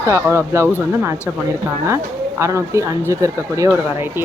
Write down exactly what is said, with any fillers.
Blouse வந்து matchup பண்ணியிருக்காங்க. அறநூற்றி அஞ்சுக்கு இருக்கக்கூடிய ஒரு வெரைட்டி.